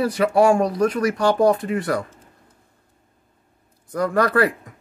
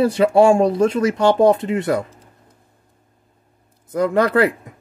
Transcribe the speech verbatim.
Your arm will literally pop off to do so. So, not great.